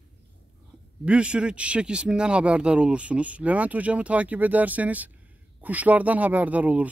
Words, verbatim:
bir sürü çiçek isminden haberdar olursunuz. Levent hocamı takip ederseniz kuşlardan haberdar olursunuz.